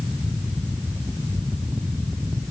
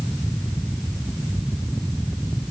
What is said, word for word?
(no speech)